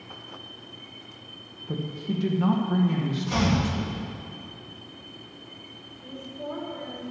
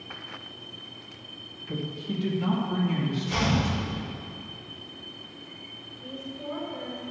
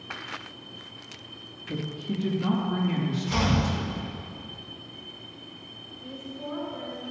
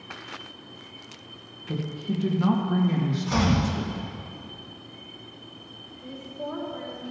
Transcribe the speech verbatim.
But he did not bring any stones with him. His four friends